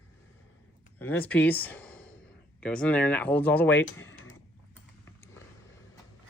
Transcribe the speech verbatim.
And this piece goes in there, and that holds all the weight.